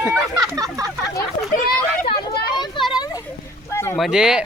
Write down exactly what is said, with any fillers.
म्हणजे